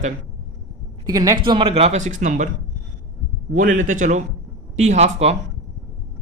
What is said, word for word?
ठीक है। नेक्स्ट जो हमारा ग्राफ है सिक्स नंबर वो ले लेते हैं चलो टी हाफ का।